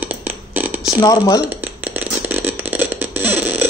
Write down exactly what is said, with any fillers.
It's normal.